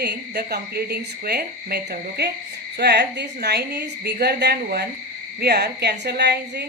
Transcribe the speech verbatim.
the completing square method. Okay, so as this nine is bigger than one, we are cancellizing